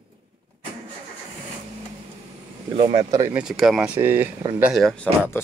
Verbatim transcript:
kilometer ini juga masih rendah ya, seratus